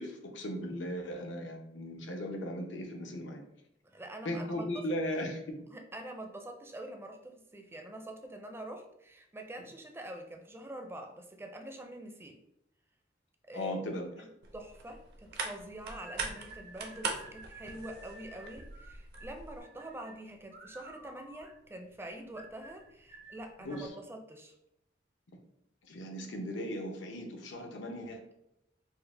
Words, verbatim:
اقسم بالله انا يعني مش عايز اقول لك انا عملت ايه في الناس اللي معايا. لا انا ما انا ما منكم اتبسطت. لله. انا ما اتبسطتش قوي لما رحت في الصيف، يعني انا صدفه ان انا رحت ما كانش شتاء قوي، كان في شهر أربعة بس كان قبل شم النسيم. آه، اه بتبقى. تحفه، كانت فظيعه على قد ما هي كانت برد بس كانت حلوه قوي قوي. لما رحتها بعديها كان في شهر تمانية، كان في عيد وقتها. لا انا ما اوف. اتبسطتش. في يعني اسكندريه وفي عيد وفي شهر ثمانية؟